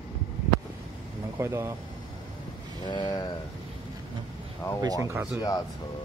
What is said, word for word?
蛮快的啊。哎、欸，然后往下扯。